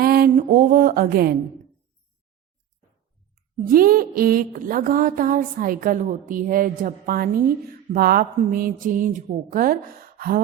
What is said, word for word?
and over again. ये एक लगातार साइकिल होती है जब पानी भाप में चेंज होकर हवा